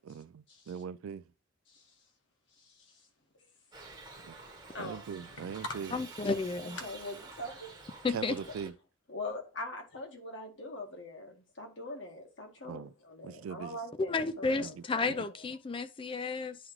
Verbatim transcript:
Uh, that one P. I am P. I am P. I'm funny. Capital P. Well, I, I told you what I do over there. Stop doing that. Stop trolling oh, on that. What you do, bitch? Like this title, Keith Messy ass.